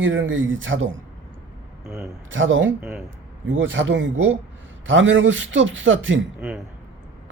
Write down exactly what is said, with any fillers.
이런 거 이게 자동. 음. 자동. 음. 이거 자동이고 다음에는 그 스톱 스타팅. 음.